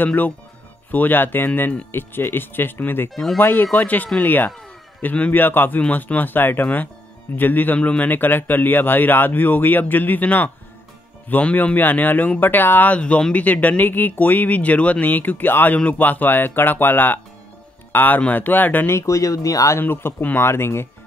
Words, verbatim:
हम लोग सो जाते हैं। देन इस चे, इस चेस्ट में देखते हैं, ओ भाई एक और चेस्ट मिल गया, इसमें भी यार काफ़ी मस्त मस्त आइटम है। जल्दी से हम लोग मैंने कलेक्ट कर लिया। भाई रात भी हो गई, अब जल्दी से ना ज़ॉम्बी वॉम्बी आने वाले होंगे, बट यार ज़ॉम्बी से डरने की कोई भी ज़रूरत नहीं है, क्योंकि आज हम लोग पास आया है कड़क वाला आर्म है, तो यार डरने की कोई ज़रूरत नहीं है। आज हम लोग सबको मार देंगे।